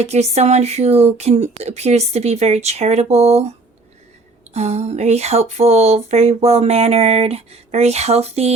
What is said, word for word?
Like you're someone who can appears to be very charitable, uh, very helpful, very well-mannered, very healthy.